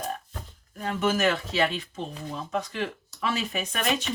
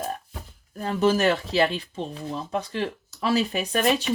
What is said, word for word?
un bonheur qui arrive pour vous. Hein, parce que, en effet, ça va être une